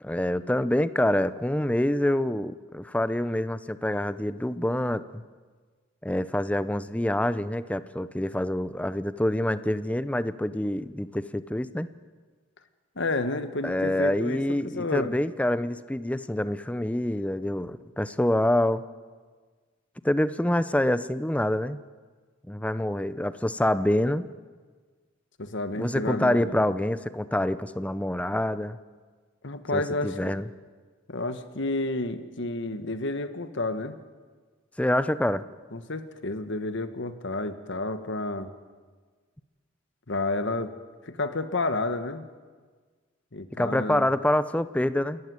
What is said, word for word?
É, eu também, cara, com um mês eu, eu faria o mesmo assim, eu pegava dinheiro do banco, é, fazia algumas viagens, né? Que a pessoa queria fazer o- a vida todinha, mas não teve dinheiro, mas depois de, de ter feito isso, né? É, né? Depois de ter É, feito isso, a aí, e pessoa. também, cara, me despedir assim da minha família, do pessoal. Que também a pessoa não vai sair assim do nada, né? Não vai morrer. A pessoa sabendo. Você sabendo Você que vai contaria pra morrer. alguém, você contaria pra sua namorada, se Rapaz, você eu tiver, acho, né? eu acho que, que deveria contar, né? Você acha, cara? Com certeza, deveria contar e tal, pra, pra ela ficar preparada, né? E Ficar tal. preparada para a sua perda, né?